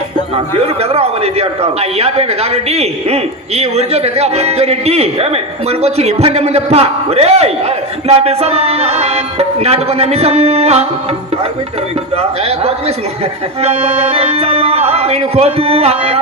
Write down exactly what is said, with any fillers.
నా పేరు పెదరామరెడ్డి అంటారు. అయ్యా పేరు పెదారెడ్డి, ఈ ఊరికే పెద్దగా భద్రెడ్డి మనకు వచ్చి ఇబ్బంది ఏమని చెప్ప. ఒరే నా మిసం నాటుకున్న మిసం నేను కోటు